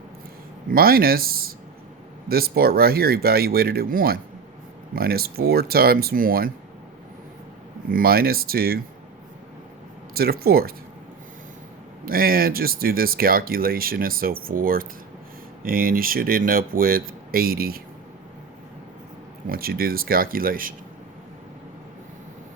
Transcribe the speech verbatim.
minus this part right here evaluated at one. Minus four times one minus two to the fourth. And just do this calculation and so forth. And you should end up with eighty once you do this calculation.